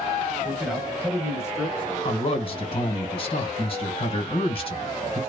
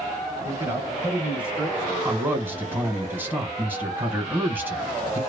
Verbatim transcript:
Working out, heading into strips. On Ruggs declining to stop, Mister Hunter urged him.